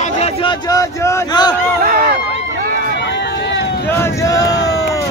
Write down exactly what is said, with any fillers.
Joe, Joe, Joe, Joe, Joe, Joe, Joe.